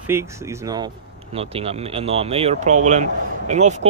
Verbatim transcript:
fixed. It's not nothing, no a major problem, and of course